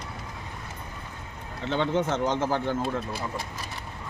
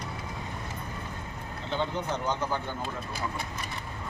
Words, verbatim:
ఎట్లా పట్టుకో సార్ వాళ్ళతో పాటు కానీ కూడా ఎట్లా